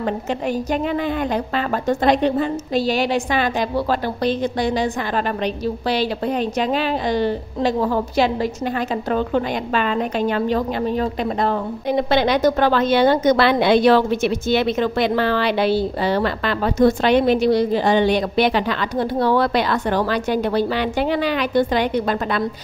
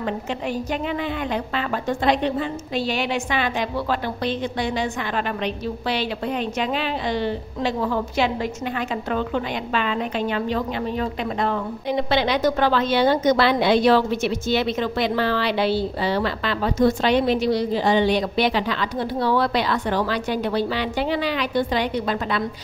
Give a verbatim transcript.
mình kết anh chắc ngắn hai là ba bạn tôi thấy cứ bán thì vậy đây xa tại bữa qua trong pi cái tên nơi xa ra đầm rạch du pe là phải hành trắng á nâng một hộp chân đôi chân hai control luôn ai ăn ba này cả nhầm vô nhầm vô tay mà đòn nên bên này tôi pro bao giờ á cứ bán vô bị chị bị chia bị cropen mau ai đây mà ba bảo tôi thấy mình liệt cái pe cẩn thận thương thương ngô pe ở sở anh chân để mình bán chắc ngắn hai tôi thấy cứ bán phải đầm